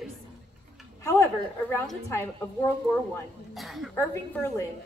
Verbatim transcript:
However, around the time of World War One, Irving Berlin